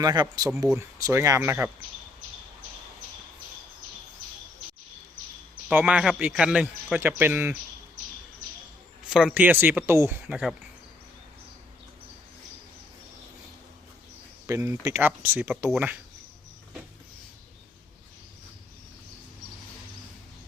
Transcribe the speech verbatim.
นะครับสมบูรณ์สวยงามนะครับต่อมาครับอีกคันหนึ่งก็จะเป็น Frontier สี่ประตูนะครับเป็นปิกอัพสี่ประตูนะ